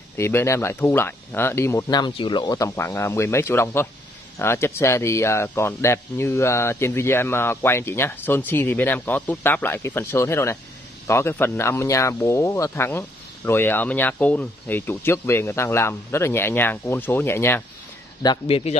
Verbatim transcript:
thì bên em lại thu lại, đó, đi một năm chịu lỗ tầm khoảng mười mấy triệu đồng thôi. Đó, chất xe thì còn đẹp như trên video em quay anh chị nhá. Sơn xi thì bên em có tút táp lại cái phần sơn hết rồi này, có cái phần âm nha bố thắng rồi âm nha côn thì chủ trước về người ta làm rất là nhẹ nhàng, côn số nhẹ nhàng. Đặc biệt cái dòng